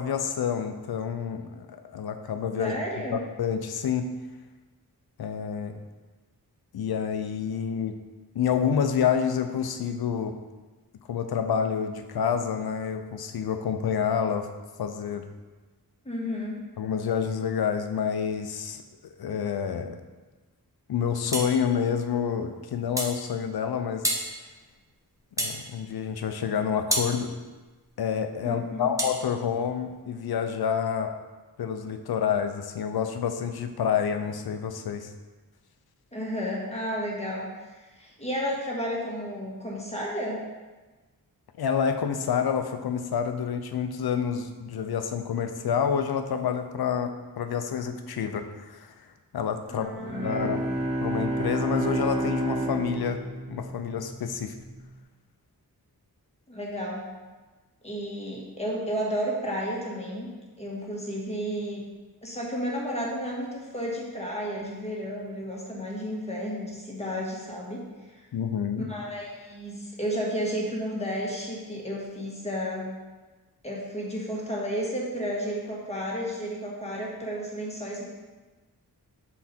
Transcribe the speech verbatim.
aviação, então ela acaba viajando Sério? bastante, sim. É, e aí, em algumas viagens eu consigo, como eu trabalho de casa, né, eu consigo acompanhá-la, fazer Uhum. algumas viagens legais, mas é, o meu sonho mesmo, que não é o sonho dela, mas um dia a gente vai chegar num acordo, é, é andar um Uhum. motorhome e viajar pelos litorais, assim, eu gosto bastante de praia, não sei vocês. Aham. Ah, legal. E ela trabalha como comissária? Ela é comissária, ela foi comissária durante muitos anos de aviação comercial, hoje ela trabalha para aviação executiva. Ela trabalha para uma empresa, mas hoje ela atende uma família, uma família específica. Legal. E eu, eu adoro praia também. Eu, inclusive. Só que o meu namorado não é muito fã de praia, de verão. Ele gosta mais de inverno, de cidade, sabe? Uhum. Mas eu já viajei pro Nordeste. fi- Eu fiz a. Eu fui de Fortaleza para Jericoacoara, de Jericoacoara para os Lençóis